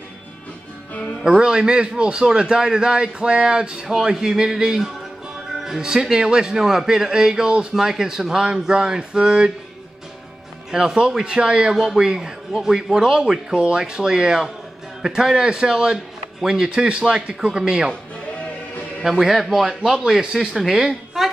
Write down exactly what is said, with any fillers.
A really miserable sort of day today, clouds, high humidity. Sitting there listening to a bit of Eagles, making some homegrown food. And I thought we'd show you what we, what we, what I would call actually our potato salad when you're too slack to cook a meal. And we have my lovely assistant here. Hi.